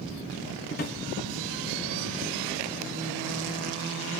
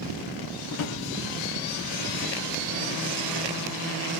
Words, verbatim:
(no speech)